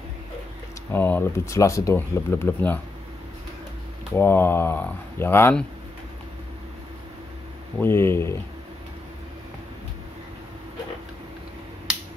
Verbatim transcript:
Oh, lebih jelas itu leb-leb-lebnya. Wah, ya kan? Wih.